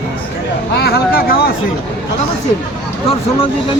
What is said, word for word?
হ্যাঁ হালকা খাওয়া আছে খাওয়া পাচ্ছেন তোর ষোলো দিন